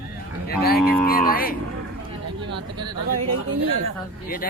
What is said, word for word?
ये गाय किसकी है भाई? ये